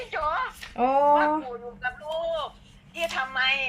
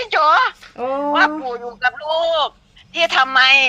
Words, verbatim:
จ๋อว่าปู่อยู่กับลูกที่ทำไม